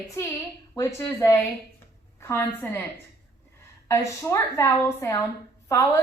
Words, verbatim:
T, which is a consonant. A short vowel sound follows